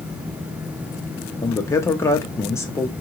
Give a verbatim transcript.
On the cattle drive, municipal